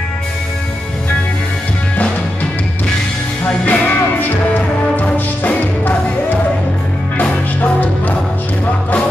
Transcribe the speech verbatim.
Hayal, że choć tej panie, że to